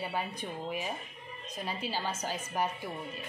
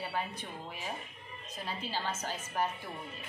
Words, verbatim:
Dah bancuh ya. So nanti nak masuk ais batu je.